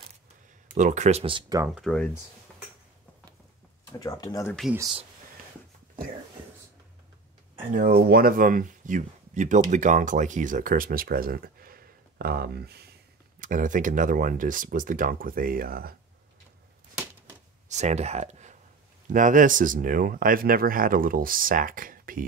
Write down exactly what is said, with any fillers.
Little Christmas gunk droids. I dropped another piece. There it is. I know one of them, you, you build the gonk like he's a Christmas present. Um, and I think another one just was the gonk with a uh, Santa hat. Now this is new. I've never had a little sack piece.